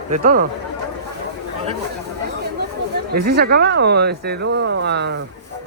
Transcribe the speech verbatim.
¿De todo? ¿Y si se acaba o este, luego a...?